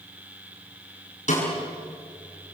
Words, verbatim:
(no speech)